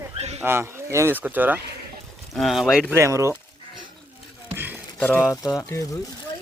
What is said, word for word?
ఏం తీసుకొచ్చారా? White primer, తర్వాత